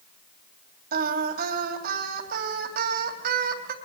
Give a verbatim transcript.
Uh, uh, uh.